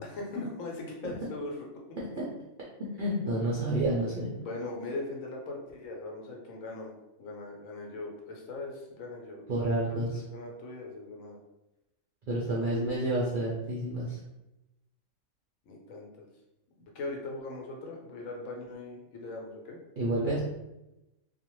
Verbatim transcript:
¿Cómo así que era churro? No, no sabía, no sé. Bueno, mire, fin de la partida. Vamos a ver quién ganó. Gana, gané yo. Esta vez gané yo. Por La otra vez hartos. gana tú y a veces gana. Pero esta vez me llevaste de hartísimas. Ni tantas. Que ahorita jugamos otra. Voy a ir al baño y, y le damos, ¿ok? ¿Y vuelves?